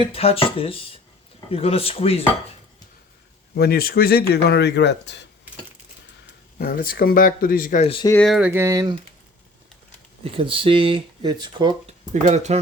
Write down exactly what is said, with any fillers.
you touch this, you're going to squeeze it. When you squeeze it, you're going to regret. Now let's come back to these guys here again. You can see it's cooked. We got to turn